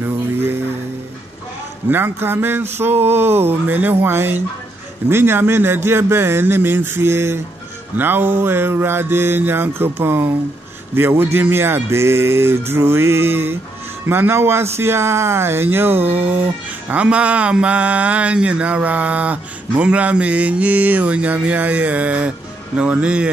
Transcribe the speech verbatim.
New Year. Nankamen so many wine. Minya mena dear ben name fear. Now a rade yankopon. Be a woody me a bedroom. Manawasia and yo. Ama man yenara. Mumra me ye unyamia ye. No ne.